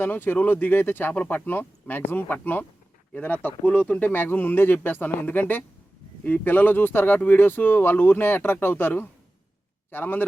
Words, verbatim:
చెప్తాను, చెరువులో దిగి అయితే చేపలు పట్టను, మ్యాక్సిమం పట్టను. ఏదైనా తక్కువ లోతుంటే మ్యాక్సిమం ముందే చెప్పేస్తాను. ఎందుకంటే ఈ పిల్లలు చూస్తారు కాబట్టి వీడియోస్, వాళ్ళు ఊరినే అట్రాక్ట్ అవుతారు. చాలామంది